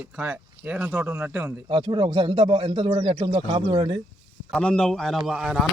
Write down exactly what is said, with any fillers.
ఏరం తోట ఉన్నట్టే ఉంది. చూడండి ఒకసారి ఎంత ఎంత చూడండి ఎట్లుందో కాపు చూడండి. ఆనందం ఆయన ఆయన